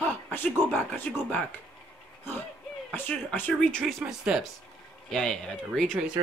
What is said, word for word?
Oh, I should go back. I should go back. I should I should retrace my steps. Yeah, yeah, I have to retrace her.